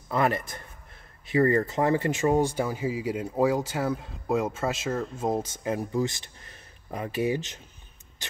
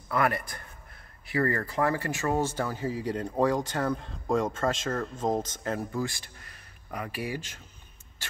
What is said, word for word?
on it. Here are your climate controls. Down here you get an oil temp, oil pressure, volts, and boost uh, gauge.